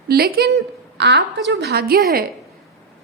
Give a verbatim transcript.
लेकिन आपका जो भाग्य है